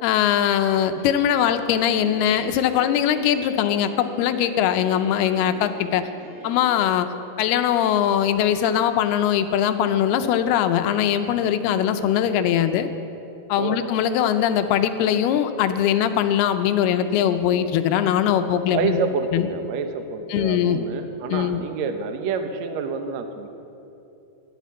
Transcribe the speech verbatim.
ஆ திருமண வாழ்க்கைனா என்ன? சில குழந்தைங்கலாம் கேட்டுருக்காங்க. எங்க அக்கா பொண்ணுலாம் கேட்குறா. எங்க அம்மா எங்க அக்கா கிட்ட. அம்மா கல்யாணம் இந்த வயசுல தாம்மா பண்ணணும். இப்படிதான் பண்ணணும்லாம் சொல்றா அவ. ஆனா என் பொண்ணு இதுவரைக்கும் அதெல்லாம் சொன்னது கிடையாது. அவ முழுக்க முழுக்க வந்து அந்த படிப்புலயும், அடுத்தது என்ன பண்ணலாம் அப்படின்னு ஒரு எண்ணத்திலேயே அவ போயிட்டுருக்கிறா. நானும் அவ போக்குல வயச பொறுத்துங்க. வயச பொறுத்து அது ம். ஒண்ணு. ஆனா ம். நீங்க நெறைய விஷயங்கள் வந்து நான் சொல்